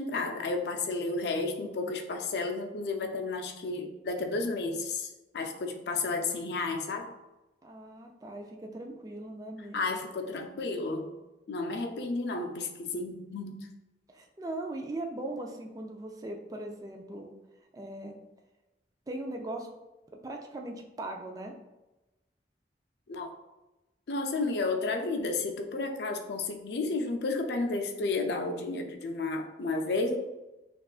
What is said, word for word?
entrada. Aí eu parcelei o resto em poucas parcelas, inclusive vai terminar acho que daqui a dois meses. Aí ficou tipo parcela de cem reais, sabe? Ah, tá. Aí fica tranquilo, né, amiga? Aí ficou tranquilo. Não me arrependi, não. Eu pesquisei muito. Não, e, e é bom assim quando você, por exemplo, é, tem um negócio praticamente pago, né? Não. Nossa, amiga, é outra vida. Se tu por acaso conseguisse, junto, por isso que eu perguntei se tu ia dar o dinheiro de uma, uma vez,